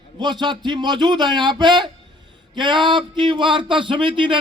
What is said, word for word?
वो साथी मौजूद है यहाँ पे कि आपकी वार्ता समिति ने